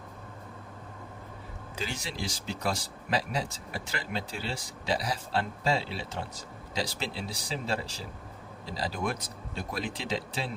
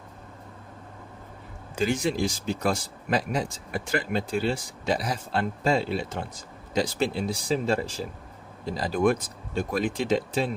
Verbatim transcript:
The reason is because magnets attract materials that have unpaired electrons that spin in the same direction. In other words, the quality that turn